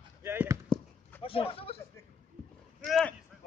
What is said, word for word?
Пошел, пошел, пошел.